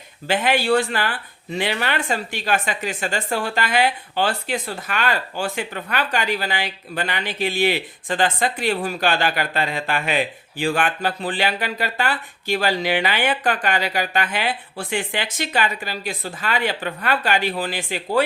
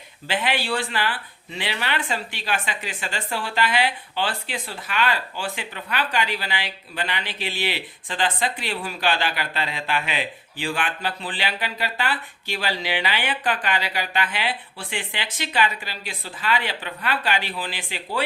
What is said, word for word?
वह योजना निर्माण समिति का सक्रिय सदस्य होता है और उसके सुधार और उसे प्रभावकारी बनाए बनाने के लिए सदा सक्रिय भूमिका अदा करता रहता है। योगात्मक मूल्यांकनकर्ता केवल निर्णायक का कार्य करता है, उसे शैक्षिक कार्यक्रम के सुधार या प्रभावकारी होने से कोई